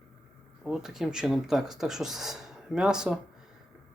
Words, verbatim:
Ось таким чином. Так, так що м'ясо